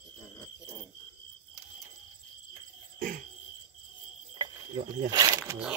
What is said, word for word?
dọn kia. Đó.